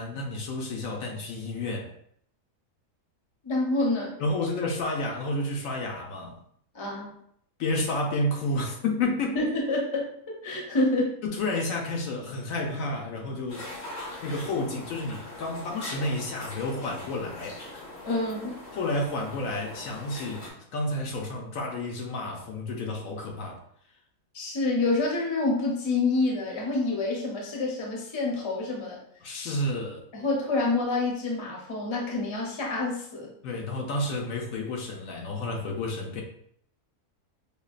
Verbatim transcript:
那你收拾一下，我带你去医院。然后呢？然后我就在那刷牙，然后我就去刷牙嘛，啊，边刷边哭，就突然一下开始很害怕，然后就那个后劲，就是你刚当时那一下没有缓过来，嗯，后来缓过来，想起刚才手上抓着一只马蜂，就觉得好可怕。是，有时候就是那种不经意的，然后以为什么是个什么线头什么的，是，然后突然摸到一只马蜂，那肯定要吓死。对，然后当时没回过神来，然后后来回过神变。